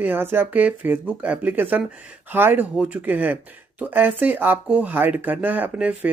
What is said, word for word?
यहाँ से आपके फेसबुक एप्लीकेशन हाइड हो चुके हैं। तो ऐसे आपको हाइड करना है अपने